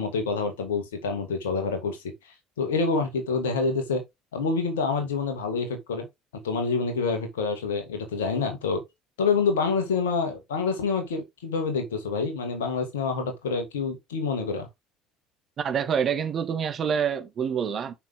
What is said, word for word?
মতোই কথাবার্তা বলছি, তার মতোই চলাফেরা করছি। তো এরকম আরকি। তো দেখা যাইতেছে আ মুভি কিন্তু আমার জীবনে ভালোই ইফেক্ট করে। আ তোমার জীবনে কিভাবে ইফেক্ট করে আসলে এটা তো জানি না। তো তবে বন্ধু বাংলা সিনেমা, বাংলা সিনেমা কি কিভাবে দেখতেছো ভাই? মানে বাংলা সিনেমা হঠাৎ করে কিউ কি মনে করা? না দেখো, এটা কিন্তু তুমি আসলে ভুল বললা।